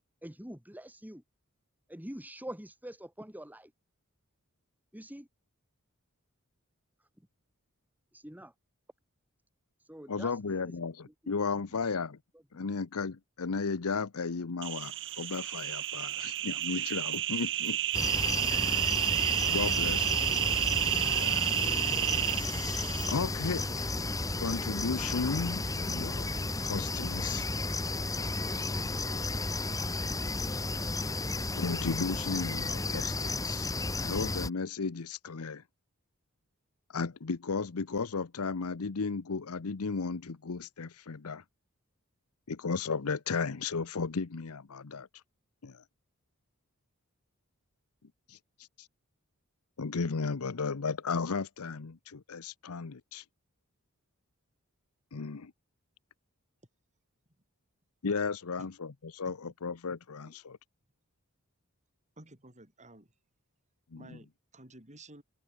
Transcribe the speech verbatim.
and he will bless you, and he will show his face upon your life. You see? It's enough. So you are on fire. And you can and I job a mawa over fire. God bless. Okay. Contribution hostings. Contribution hostings. I hope the message is clear. At, because because of time, I didn't go. I didn't want to go step further because of the time. So forgive me about that. Yeah. Forgive me about that. But I'll have time to expand it. Mm. Yes, Ransford. So a prophet Ransford. Okay, prophet. Um, my contribution